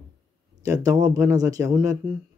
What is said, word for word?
Der Dauerbrenner seit Jahrhunderten.